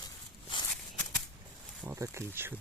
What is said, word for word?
Отакий чудовий.